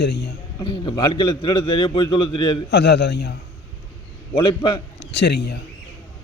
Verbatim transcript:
சரிங்க. வாழ்க்கையில் திருட தெரியாது, போய் சொல்ல தெரியாது. அதான் அதாங்க. உழைப்பேன். சரிங்க.